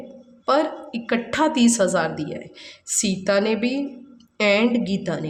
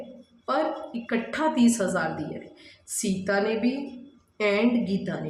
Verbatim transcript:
पर इकट्ठा तीस हज़ार दिया है। सीता ने भी एंड गीता ने